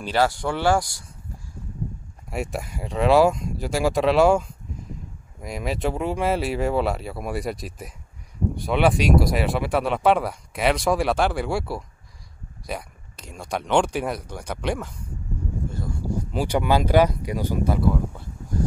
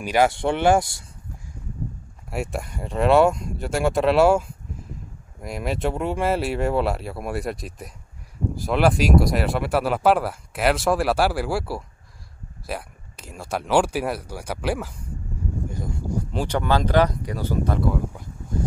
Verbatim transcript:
Mirad, son las... Ahí está, el reloj. Yo tengo este reloj, me echo Brummel y bebo Lario, como dice el chiste. Son las cinco, o sea, el sol me está dando la espalda, que es el sol de la tarde, el hueco. O sea, que no está al norte, ¿dónde está el problema? Eso, muchos mantras que no son tal como...